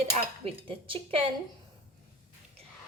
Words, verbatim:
it up with the chicken.